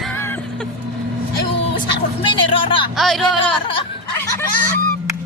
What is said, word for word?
Ay, oh, sarot may nirora. Ay, rora.